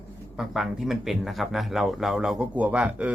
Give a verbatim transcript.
ปังๆที่มันเป็นนะครับนะเราเราเราก็กลัวว่าเออ